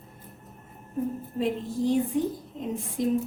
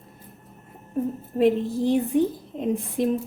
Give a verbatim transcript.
very easy and simple.